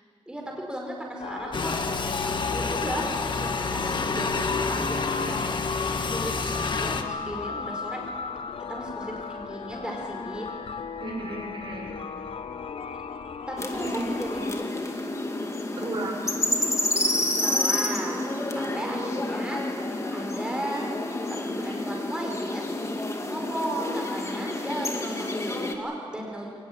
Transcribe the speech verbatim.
Iya, tapi pulangnya penasaran tuh. Ya udah. Ini udah sore. Kita masih positif thinking-nya gak sih? Tapi itu kan kejadiannya berulang. Setelah sampai akhirnya ada perempuan lain ngomong katanya dia lagi nonton di nonton dan